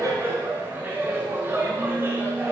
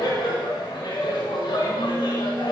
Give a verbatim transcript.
(no speech)